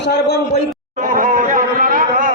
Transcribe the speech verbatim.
সর্বং